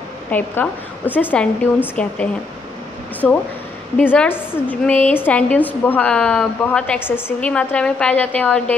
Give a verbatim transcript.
Type का, उसे sand dunes कहते हैं। सो डिज़र्ट्स में सैंड ड्यून्स बहुत बहुत एक्सेसिवली मात्रा में पाए जाते हैं और